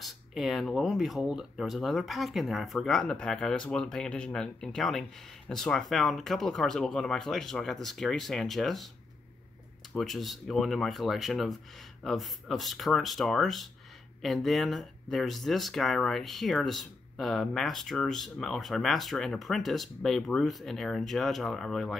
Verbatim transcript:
And lo and behold, there was another pack in there. I'd forgotten the pack. I just wasn't paying attention and counting. And so I found a couple of cards that will go into my collection. So I got this Gary Sanchez, which is going into my collection of, of, of current stars. And then there's this guy right here, this uh, Masters, or sorry, Master and Apprentice, Babe Ruth and Aaron Judge. I, I really like